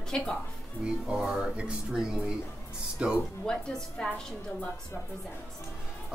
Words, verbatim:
Kickoff. We are extremely stoked. What does Fashion Deluxe represent?